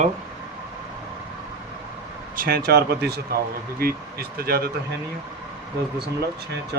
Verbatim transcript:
छः चार प्रतिशत आओगे, क्योंकि इससे ज़्यादा तो है नहीं है, दस दशमलव छः चार